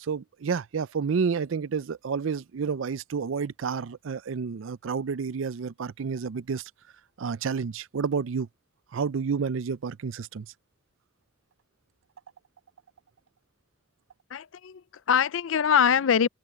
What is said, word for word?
So yeah, yeah, for me, I think it is always, you know, wise to avoid car uh, in uh, crowded areas where parking is the biggest uh, challenge. What about you? How do you manage your parking systems? I think I think you know I am very